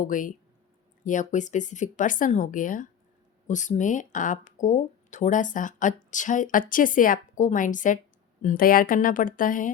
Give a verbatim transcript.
हो गई या कोई स्पेसिफिक पर्सन हो गया, उसमें आपको थोड़ा सा अच्छा अच्छे से आपको माइंडसेट तैयार करना पड़ता है